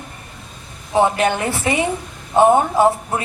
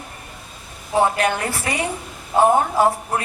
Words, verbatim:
for the living on of